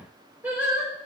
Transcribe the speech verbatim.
(no speech)